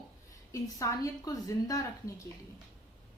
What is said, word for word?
इंसानियत को जिंदा रखने के लिए